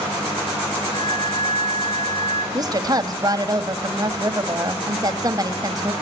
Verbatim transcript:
Mister Tubbs brought it over from West Riverboro and said somebody sent her